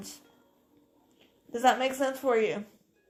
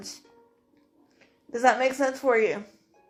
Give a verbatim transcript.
Does that make sense for you?